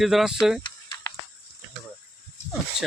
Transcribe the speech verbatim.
जर असं अच्छा